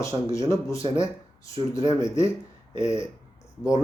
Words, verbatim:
başlangıcını bu sene sürdüremedi. E,